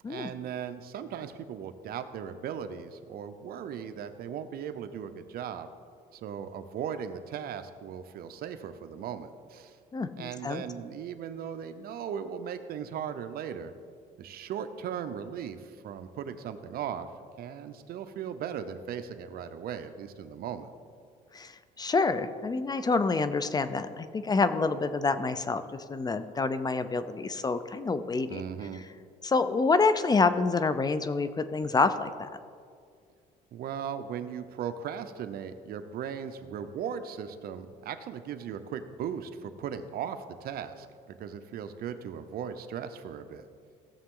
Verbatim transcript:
Mm. And then sometimes people will doubt their abilities or worry that they won't be able to do a good job. So avoiding the task will feel safer for the moment. Huh, makes And sense. then, even though they know it will make things harder later, the short term relief from putting something off can still feel better than facing it right away, at least in the moment. Sure. I mean, I totally understand that. I think I have a little bit of that myself, just in the doubting my abilities. So kind of waiting. hmm So what actually happens in our brains when we put things off like that? Well, when you procrastinate, your brain's reward system actually gives you a quick boost for putting off the task because it feels good to avoid stress for a bit.